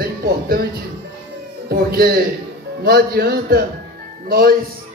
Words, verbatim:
É importante porque não adianta nós